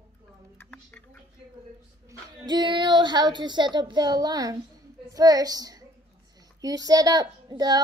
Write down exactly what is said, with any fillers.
Do you know how to set up the alarm? First, you set up the